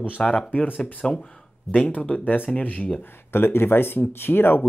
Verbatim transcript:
aguçar a percepção dentro do, dessa energia. Então ele vai sentir algo